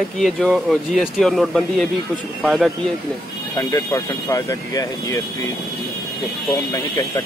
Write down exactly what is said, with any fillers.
कि ये जो जीएसटी और नोटबंदी ये भी कुछ फायदा किया है कि नहीं? हंड्रेड परसेंट फायदा किया है। जीएसटी को कम नहीं कह सकते।